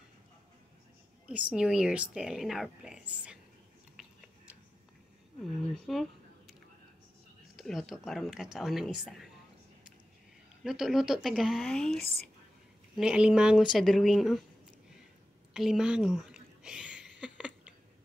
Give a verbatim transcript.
It's New Year still in our place. Mm-hmm. Luto ko aron makataon ng isa. Luto-luto ta guys. May alimango sa drawing oh. Alimango.